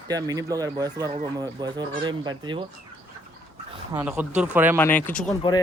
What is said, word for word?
এটা mini blogger voice over করবো, voice over করে আমি বাড়িতে যাবো। আর কতদূর পরে মানে কিছুক্ষণ পরে